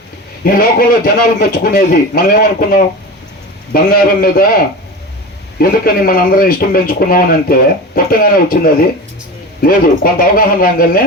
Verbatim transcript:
ఈ లోకంలో జనాలు మెచ్చుకునేది మనం ఏమనుకున్నాం, బంగారం మీద ఎందుకని మన అందరం ఇష్టం పెంచుకున్నాం అని అంటే పుట్టగానే వచ్చింది అది లేదు, కొంత అవగాహన రాగానే